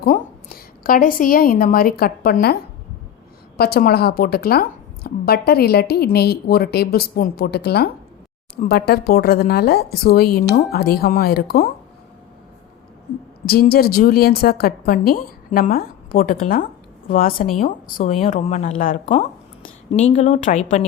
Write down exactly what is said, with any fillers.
இருக்கும். கடைசியாக இந்த மாதிரி கட் பண்ண பச்சை மிளகா போட்டுக்கலாம். பட்டர் இல்லாட்டி நெய் ஒரு டேபிள் ஸ்பூன் போட்டுக்கலாம். பட்டர் போடுறதுனால சுவை இன்னும் அதிகமாக இருக்கும். ஜிஞ்சர் ஜூலியன்ஸாக கட் பண்ணி நம்ம போட்டுக்கலாம். வாசனையும் சுவையும் ரொம்ப நல்லாயிருக்கும். நீங்களும் ட்ரை பண்ணி